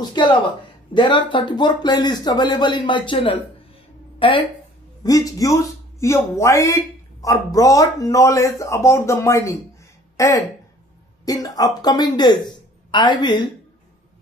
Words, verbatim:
उसके अलावा there are thirty-four playlists available in my channel and which gives you a wide or broad knowledge about the mining. And in upcoming days I will